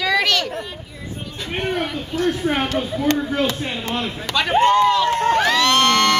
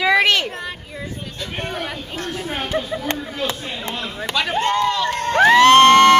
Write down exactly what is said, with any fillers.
Dirty. First round was Border Grill Santa Monica.